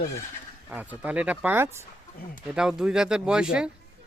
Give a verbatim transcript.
আচ্ছা, তাহলে এটা পাঁচ, এটাও দুই দাঁতের বয়সে।